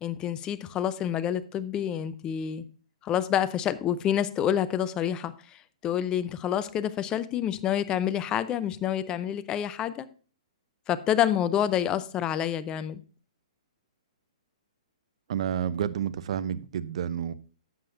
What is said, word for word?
أنتِ نسيتِ خلاص المجال الطبّي، أنتِ خلاص بقى فشل وفي ناس تقولها كده صريحة، تقول لي: "أنتِ خلاص كده فشلتِ، مش ناوية تعملي حاجة، مش ناوية تعملي لِك أي حاجة." فابتدى الموضوع ده يأثّر عليَّ جامد. أنا بجد متفهّمِك جدًا و